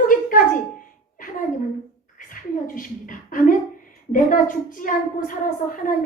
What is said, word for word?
여기까지 하나님은 살려주십니다. 아멘. 내가 죽지 않고 살아서 하나님